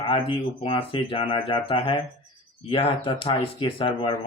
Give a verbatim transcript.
आदि उपमा से जाना जाता है। यह तथा इसके सर्वमान्य